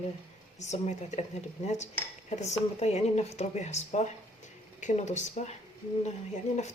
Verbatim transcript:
الزميطات عندنا البنات. هاد الزميطه يعني نفطروا بها الصباح كي نوضوا الصباح يعني نفطروا